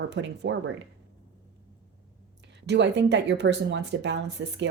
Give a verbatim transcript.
are putting forward. Do I think that your person wants to balance the scale